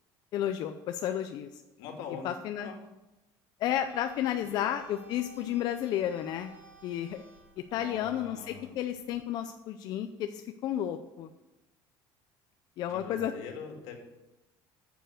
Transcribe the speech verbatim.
Elogiou, foi só elogios. Nota E pra onze, fina tá. é, pra finalizar, eu fiz pudim brasileiro, né, que italiano não sei que que Ah. eles têm com o nosso pudim, que eles ficam louco. E é uma Pudim coisa brasileiro deve